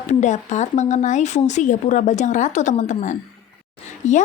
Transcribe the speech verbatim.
pendapat mengenai fungsi gapura Bajang Ratu, teman-teman. Yang